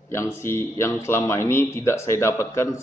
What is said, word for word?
yang si yang selama ini tidak saya dapatkan